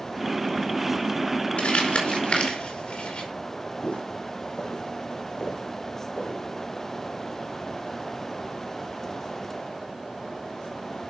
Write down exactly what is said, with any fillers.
(no speech)